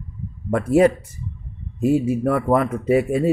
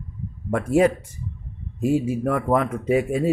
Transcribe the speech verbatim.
But yet he did not want to take any